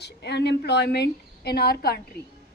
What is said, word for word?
unemployment in our country.